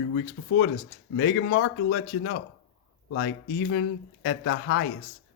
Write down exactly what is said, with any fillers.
Three weeks before this, Meghan Markle let you know, like even at the highest,